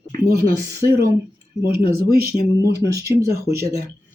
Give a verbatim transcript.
Можна з сиром, можна з вишнями, можна з чим захочете.